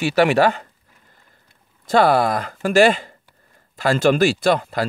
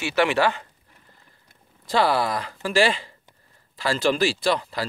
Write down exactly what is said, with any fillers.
있답니다. 자, 근데 단점도 있죠. 단